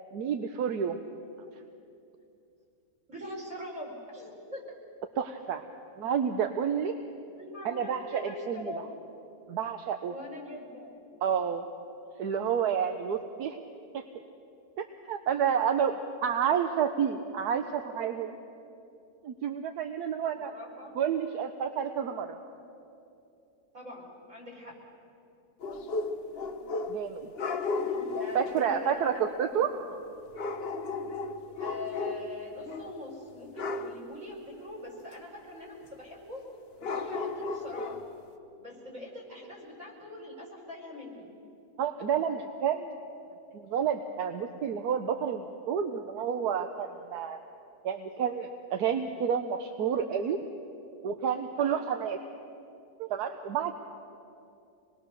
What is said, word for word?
مي بيفور يو. تحفة. عايزة اقول لك انا بعشق الفيلم ده، بعشقه. وانا جدا. اه، اللي هو يعني بصي انا انا عايشة فيه، عايشة في عالم. انت متخيلة اللي هو انا بصراحة كل ش- اتفرجت عليه كذا مرة. طبعا عندك حق. جامد. يعني فاكرة فاكرة قصته. آه نص ونص، ممكن تقوليهولي افتكره، بس انا فاكره ان انا كنت بحبه وهو يقتل السراب، بس بقيت الاحداث بتاعته للاسف تايهه مني. اه، ده لما كان الولد، آه، بصي اللي هو البطل، المفروض ان هو كان، آه، يعني كان غني كده ومشهور قوي، وكان كله اه. حماس. تمام. وبعد